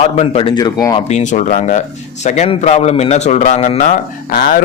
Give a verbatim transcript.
Carbon படிஞ்சிருக்கும் அப்படின்னு சொல்றாங்க. Second problem என்ன சொல்றாங்கன்னா ஏர்